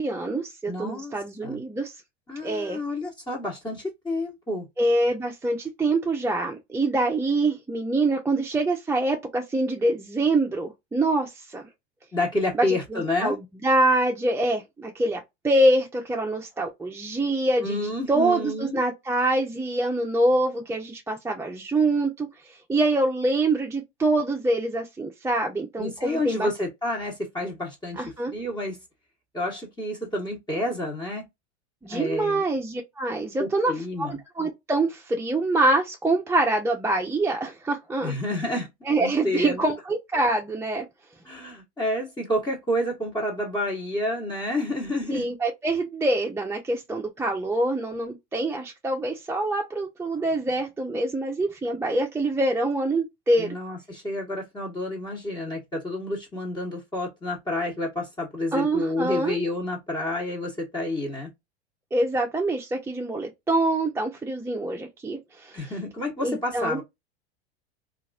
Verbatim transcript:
anos, eu tô nos Estados Nossa. Unidos. Ah, É. olha só, é bastante tempo. É bastante tempo já. E daí, menina, quando chega essa época, assim, de dezembro, nossa, Dá aquele bate aperto, aquela né? saudade, é, aquele aperto, aquela nostalgia de de todos os Uhum. natais e ano novo que a gente passava junto, e aí eu lembro de todos eles, assim, sabe. Não Então sei como tem onde bas você tá, né, se faz bastante aham. frio, mas eu acho que isso também pesa, né, eh, Demais, demais. Eu o tô na Flórida, clima. não é tão frio, mas comparado à Bahia, é bem Entendo. complicado, né. É, sim, qualquer coisa comparado à Bahia, né. Sim, vai perder da na questão do calor, não não tem acho que talvez só lá para o para o deserto mesmo, mas enfim, a Bahia é aquele verão o ano inteiro. Nossa, chega agora final do ano, imagina, né, que tá todo mundo te mandando foto na praia, que vai passar, por exemplo, o Aham, réveillon na praia e você tá aí, né. exatamente, estou aqui de moletom, tá um friozinho hoje aqui, Como é que você então passava?